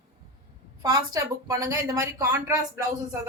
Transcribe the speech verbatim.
ஃபாஸ்ட்டாக புக் பண்ணுங்கள். இந்த மாதிரி கான்ட்ராஸ்ட் ப்ளவுசஸ்